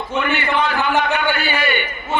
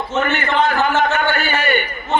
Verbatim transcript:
कुर्मी समाज हमला कर रही है।